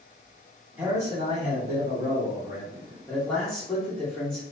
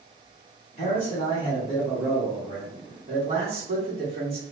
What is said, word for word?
Harris and I had a bit of a row over it, but at last split the difference